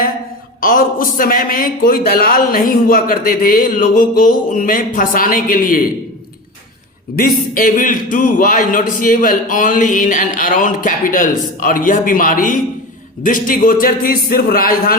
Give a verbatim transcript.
और उस समय में कोई दलाल नहीं हुआ करते थे लोगों को उनमें फंसाने के लिए। This evil to was noticeable only in and around Capitals, और यह बीमारी दृष्टिगोचर थी सिर्फ राजधानी